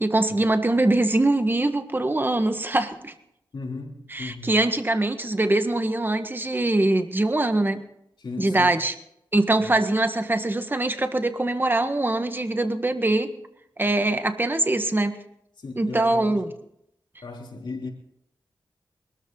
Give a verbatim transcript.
e conseguir manter um bebezinho vivo por um ano, sabe? Uhum, Que uhum. antigamente os bebês morriam antes de, de um ano, né? Sim, De sim, idade. Então sim. faziam essa festa justamente para poder comemorar um ano de vida do bebê. É apenas isso, né? Sim, eu, eu acho, Então, eu acho assim. E, e